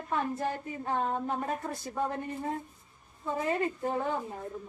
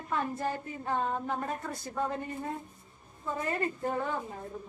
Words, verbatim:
പഞ്ചായത്തിൽ നമ്മുടെ കൃഷിഭവനിൽ നിന്ന് കുറെ വിത്തുകൾ വന്നായിരുന്നു.